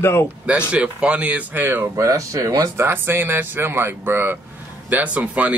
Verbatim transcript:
No. That shit funny as hell, bro. That shit, once I seen that shit, I'm like, bro, that's some funny